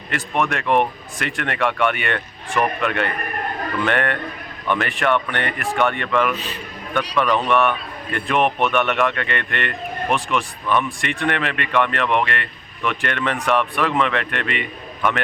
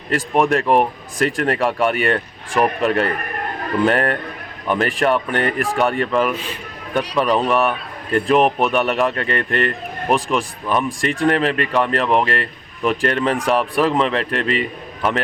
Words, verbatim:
इस पौधे को सींचने का कार्य सौंप कर गए। तो मैं हमेशा अपने इस कार्य पर तत्पर रहूँगा कि जो पौधा लगा के गए थे उसको हम सींचने में भी कामयाब हो गए, तो चेयरमैन साहब स्वर्ग में बैठे भी हमें